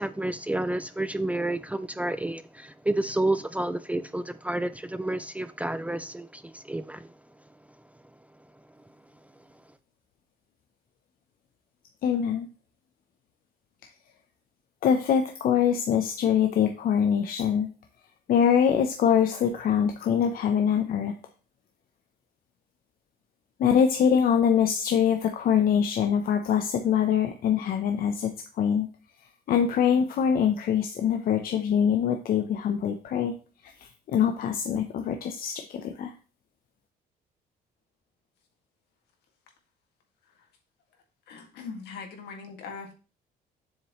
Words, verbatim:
have mercy on us. Virgin Mary, come to our aid. May the souls of all the faithful departed through the mercy of God rest in peace. Amen. Amen. The fifth glorious mystery, the coronation. Mary is gloriously crowned Queen of heaven and earth. Meditating on the mystery of the coronation of our Blessed Mother in heaven as its Queen, and praying for an increase in the virtue of union with Thee, we humbly pray. And I'll pass the mic over to Sister Galila. Hi, good morning, uh,